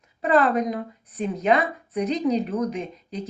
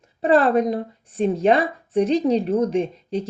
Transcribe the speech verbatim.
Правильно, сім'я – це рідні люди, які